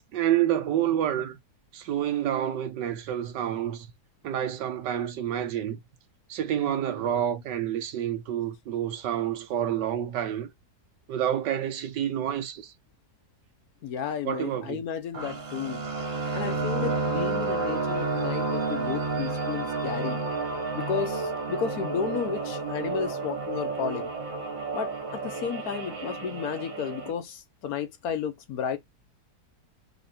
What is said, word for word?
and the whole world slowing down with natural sounds. And I sometimes imagine sitting on a rock and listening to those sounds for a long time without any city noises. Yeah, I, What ima- about I you? imagine that too. And I feel like being in a nature at night must be both peaceful and scary because because you don't know which animal is walking or calling. But at the same time, it must be magical because the night sky looks bright.